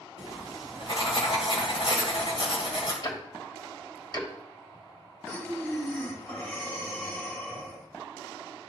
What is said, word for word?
(no speech)